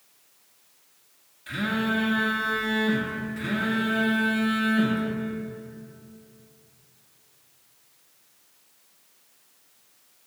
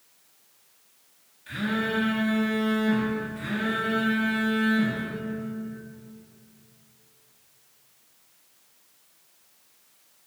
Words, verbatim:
(no speech)